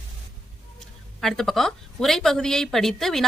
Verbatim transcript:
அடுத்த பக்கம் உரை பகுதியை படித்து வினா